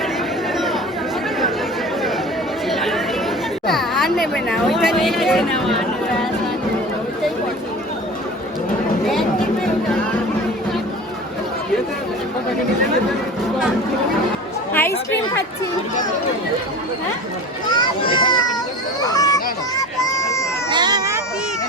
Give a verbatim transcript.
Ice cream খাচ্ছি। হ্যাঁ